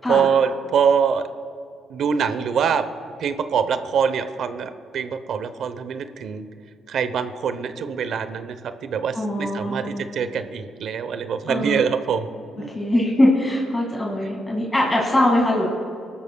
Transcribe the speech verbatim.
พค่อ ะ พอดูหนัง หรือว่าเพลงประกอบละครเนี่ย ฟังอะเพลงประกอบละครทำให้นึกถึงใครบางคน ณ ช่วงเวลานั้นนะครับ ที่แบบว่า อ๋ส ไม่สามารถที่จะอ เจอกันอีกแล้ว อะไรประมเออ าณ เนี้ยครับผม โอเค เข้าใจ โอ๊ย อันนี้แอบ แอบเศร้าไหมคะ? หรือ